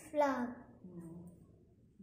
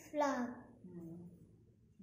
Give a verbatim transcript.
Flower.